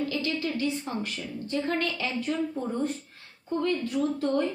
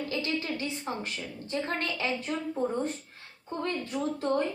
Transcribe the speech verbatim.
এটি একটি ডিসফাংশন, যেখানে একজন পুরুষ খুবই দ্রুতই